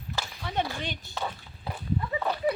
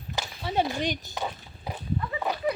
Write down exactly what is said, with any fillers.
On the bridge.